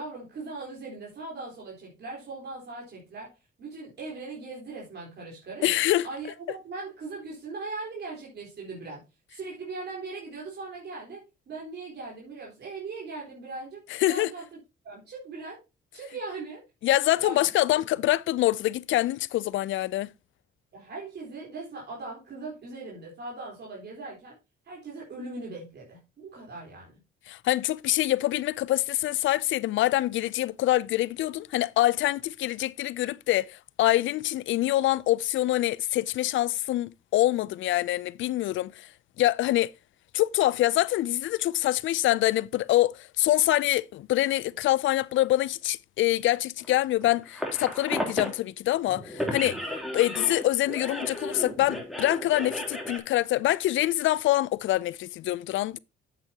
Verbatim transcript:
Yavrum kızağın üzerinde sağdan sola çektiler, soldan sağa çektiler. Bütün evreni gezdi resmen karış karış. Arya'nın kızak üstünde hayalini gerçekleştirdi Bren. Sürekli bir yerden bir yere gidiyordu, sonra geldi. Ben niye geldim biliyor musun? E niye geldin Bren'cim? Çık Bren. Çık yani. Ya zaten başka adam bırakmadın ortada. Git kendin çık o zaman yani. Ya herkesi resmen adam kızak üzerinde sağdan sola gezerken herkesin ölümünü bekledi. Bu kadar yani. Hani çok bir şey yapabilme kapasitesine sahipseydin, madem geleceği bu kadar görebiliyordun, hani alternatif gelecekleri görüp de ailen için en iyi olan opsiyonu hani seçme şansın olmadı mı yani, hani bilmiyorum. Ya hani çok tuhaf ya, zaten dizide de çok saçma işlendi, hani Br- o son saniye Bran'i kral falan yapmaları bana hiç e, gerçekçi gelmiyor. Ben kitapları bekleyeceğim tabii ki de, ama hani e, dizi özelinde yorumlayacak olursak ben Bran kadar nefret ettiğim bir karakter, belki Ramsay'den falan o kadar nefret ediyorumdur, anladın